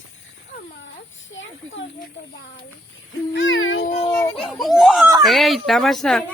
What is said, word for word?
এই তামাশা